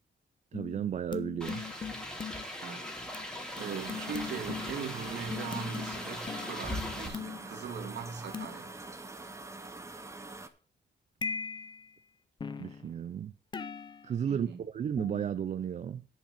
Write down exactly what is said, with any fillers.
Tabii canım bayağı övülüyor. Evet, Türkiye'nin en uzun nehri hangisi? Kızılırmak, Sakarya. Düşünüyorum. Kızılırmak olabilir mi? Bayağı dolanıyor.